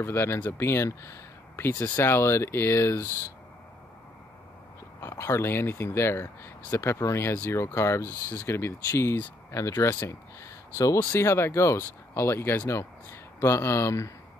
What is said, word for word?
whatever that ends up being. Pizza salad is hardly anything there, because the pepperoni has zero carbs. It's just going to be the cheese and the dressing. So we'll see how that goes. I'll let you guys know. But um,